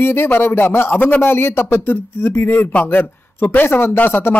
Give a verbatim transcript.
வரவிடாம அவங்க மேலேயே தப்ப திருப்பினே இருப்பாங்க. ஸோ பேச வந்தா சத்தமா